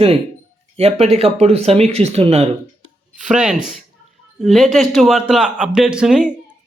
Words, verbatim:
ఎప్పటికప్పుడు సమీక్షిస్తున్నారు. Friends, latest వార్తల అప్డేట్స్ని